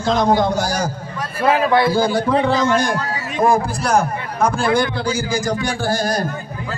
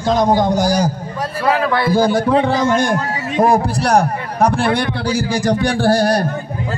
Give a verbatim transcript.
कड़ा मुकाबला है जो लक्ष्मण राम है वो पिछला अपने वेट कैटेगरी के चैंपियन रहे हैं।